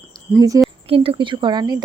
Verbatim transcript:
নিজে, কিন্তু কিছু করার নেই।